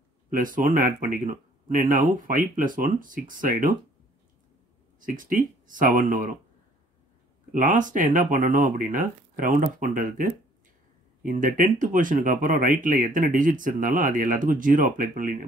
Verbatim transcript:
Plus one add பண்ணிக்கணும். என்ன ஆகும்? ஃபைவ் ப்ளஸ் ஒன் சிக்ஸ் ஆகிடும், சிக்ஸ்டி செவன் வரும். லாஸ்ட்டாக என்ன பண்ணணும் அப்படின்னா ரவுண்ட் ஆஃப் பண்ணுறதுக்கு இந்த டென்த்து பொசிஷனுக்கு அப்புறம் ரைட்டில் எத்தனை டிஜிட்ஸ் இருந்தாலும் அது எல்லாத்துக்கும் ஜீரோ அப்ளை பண்ணி